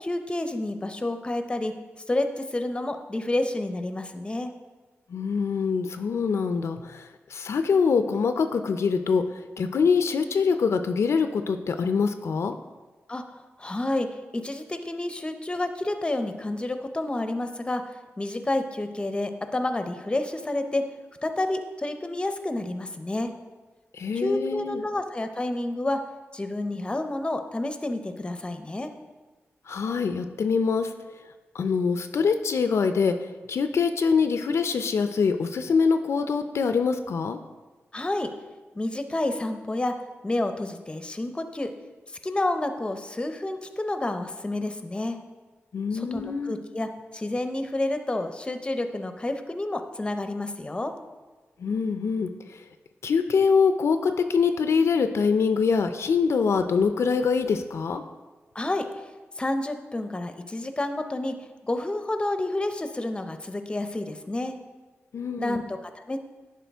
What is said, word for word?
休憩時に場所を変えたり、ストレッチするのもリフレッシュになりますね。うーん、そうなんだ。作業を細かく区切ると、逆に集中力が途切れることってありますか？あ、はい。一時的に集中が切れたように感じることもありますが、短い休憩で頭がリフレッシュされて、再び取り組みやすくなりますね。へ休憩のえ。長さやタイミングは自分に合うものを試してみてくださいね。はい、やってみます。あの、ストレッチ以外で休憩中にリフレッシュしやすいおすすめの行動ってありますか？はい。短い散歩や目を閉じて深呼吸、好きな音楽を数分聞くのがおすすめですね。うー外の空ん。気や自然に触れると集中力の回復にもつながりますよ。うんうん。休憩を効果的に取り入れるタイミングや頻度はどのくらいがいいですか？はい。さんじゅっぷんからいちじかんごとにごふんほどリフレッシュするのが続けやすいですね。うんうん。なんとかため